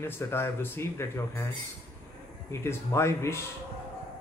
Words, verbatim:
that I have received at your hands. It is my wish